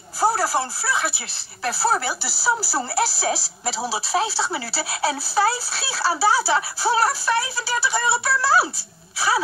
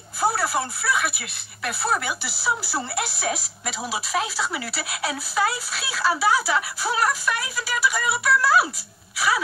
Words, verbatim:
Vodafone vluggertjes. Bijvoorbeeld de Samsung S zes met honderdvijftig minuten en vijf gig aan data voor maar vijfendertig euro per maand. Ga